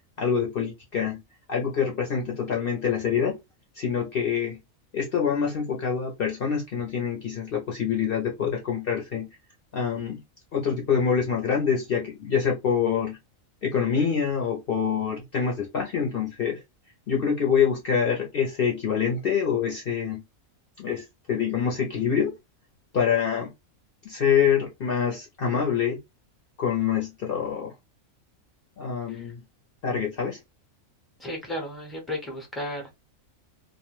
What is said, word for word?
algo de política, algo que represente totalmente la seriedad, sino que esto va más enfocado a personas que no tienen quizás la posibilidad de poder comprarse um, otro tipo de muebles más grandes, ya, que, ya sea por economía o por temas de espacio. Entonces yo creo que voy a buscar ese equivalente o ese, este, digamos, equilibrio para ser más amable con nuestro um, target, ¿sabes? Sí, claro, siempre hay que buscar